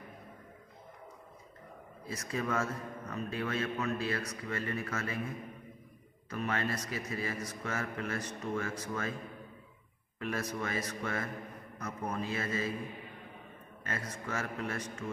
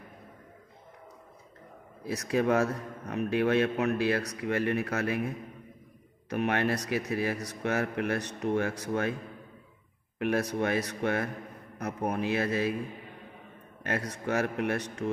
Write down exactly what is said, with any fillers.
इसके बाद हम D Y upon D x की वैल्यू निकालेंगे, तो माइनस के three x square plus two x Y plus Y square upon ये आ जाएगी एक्स स्क्वायर प्लस टू